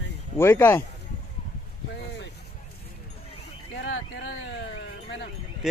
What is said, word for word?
वय काय? तेरा तेरा महिना.